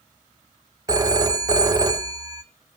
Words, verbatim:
(no speech)